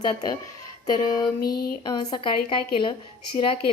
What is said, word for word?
जातं. तर मी सकाळी काय केलं, शिरा केला.